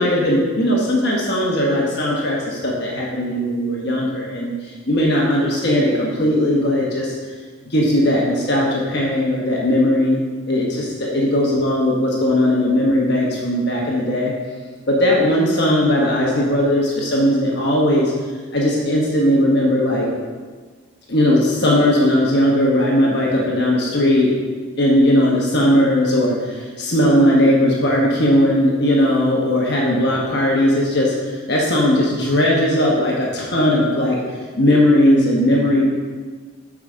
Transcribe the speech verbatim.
Might have been you know, sometimes songs are like soundtracks of stuff that happened to you when you were younger, and you may not understand it completely, but it just gives you that nostalgia pang or that memory. It just it goes along with what's going on in your memory banks from back in the day. But that one song by the Isley Brothers, for some reason, it always I just instantly remember like you know, summers when I was younger, riding my bike up and down the street in, you know, in the summers, or smelling my neighbors barbecuing, you know, or having block parties. It's just, that song just dredges up like a ton of like memories and memory